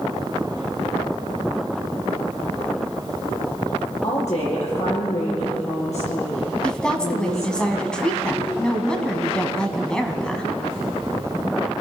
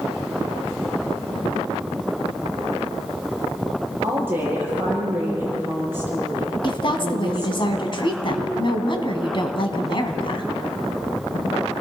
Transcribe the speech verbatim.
All day, a fun read of moments to live. If that's the way we desire to treat them, no wonder you don't like America.